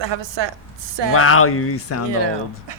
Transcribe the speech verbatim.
have a set. set wow, you sound you know. old.